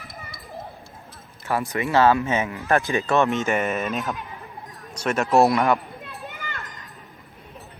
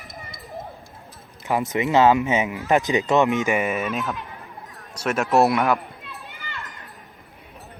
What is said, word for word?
ความสวยงามแห่งท่าขี้เหล็กก็มีแต่นี่ครับสวยตะโกงนะครับ